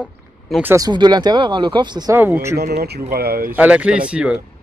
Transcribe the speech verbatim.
Donc ça s'ouvre de l'intérieur, hein, le coffre, c'est ça ou euh, tu... Non, non, non, tu l'ouvres à la... à la clé ici, ouais.